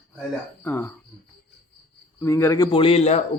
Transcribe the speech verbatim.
ആ മീൻകറിക്ക് പുളിയില്ല,